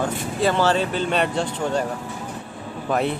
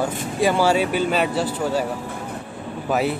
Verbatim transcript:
और ये हमारे बिल में एडजस्ट हो जाएगा भाई।